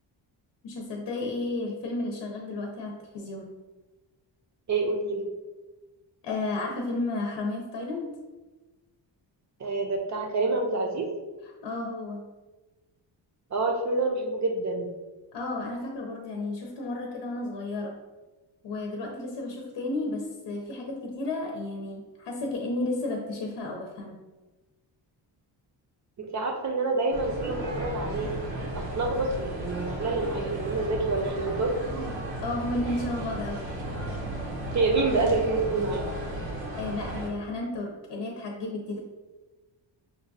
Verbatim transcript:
مش هتصدقي ايه الفيلم اللي شغال دلوقتي على التلفزيون؟ ايه قوليلي. آه، عارفة فيلم حرامية في تايلاند؟ آه ده بتاع كريم عبد العزيز. اه، هو. اه الفيلم ده انا بحبه جدا. اه، انا فاكرة برضه يعني شفته مرة كده وانا صغيرة، ودلوقتي لسه بشوف تاني، بس في حاجات كتيرة يعني حاسة كأني لسه بكتشفها او بفهمها. انت عارفه ان انا دايما كل ما اتفرج عليه اتلخبط في الافلام اللي منى زكي ولا الدكتور. اه، هما الاتنين شبه بعض اوي. هي مين بقى اللي كانت بتقول؟ آه لا، هي حنان ترك اللي هي اتحجبت دي.